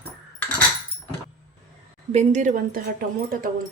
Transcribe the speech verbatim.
ಬೆಂದಿರುವಂತಹ tomato ತಗೊಂಡು